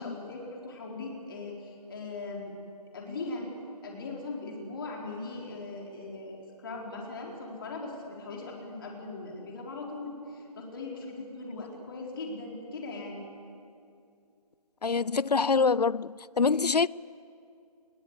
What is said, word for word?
قدامك انت حاولي آه، آم، قبليها قبليها مثلا باسبوع اعملي آه، آه، سكراب مثلا صنفره، بس ما تحاوليش قبل قبل الميك اب على طول. رطبي بشرتك طول الوقت كويس جدا كده يعني. ايوه، دي فكرة حلوة برضو. طب انت شايفة